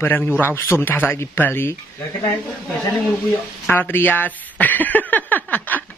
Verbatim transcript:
barang nyurau sum cah saiki Bali. Lah kena biasane ngono kuwi yo. Alat rias.